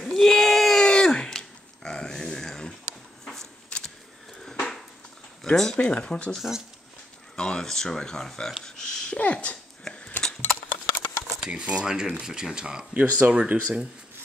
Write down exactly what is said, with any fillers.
Yeah! I am. Did I pay that for this guy? Only if it's show by con effect. Shit! Taking four hundred and fifteen on top. You're still reducing.